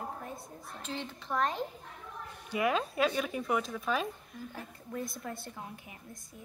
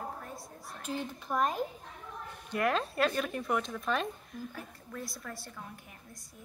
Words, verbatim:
places. Like do the play. Yeah, yep, you're looking forward to the play? Like, we're supposed to go on camp this year.